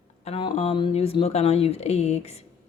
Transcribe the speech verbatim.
I don't um use milk. I don't use eggs.